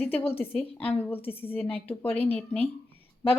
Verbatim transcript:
দিতে বলতেছি, আমি বলতেছি যে না একটু পরেই নেট নেই। বাবা